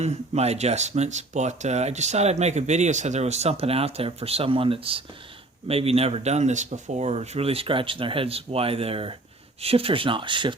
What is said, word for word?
my adjustments, but uh, I just thought I'd make a video so there was something out there for someone that's maybe never done this before, or is really scratching their heads why their shifter's not shifting.